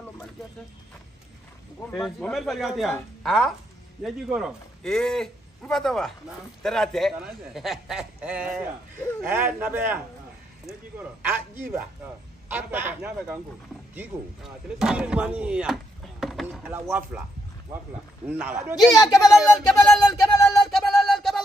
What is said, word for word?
Eh, Mohamed Falgatia. Ah? Yaji goro. Eh, mpata wa? Terate. Eh, nabea. Yaji goro. Ah, jiba. Apa? Nyaba kangu. Jigo. Ah, telesa mani. Ala wafla. Wafla. Nala. Gia kabalal kabalal kabalal kabalal.